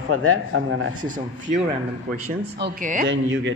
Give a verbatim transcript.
For that, I'm gonna ask you some few random questions. Okay. Then you get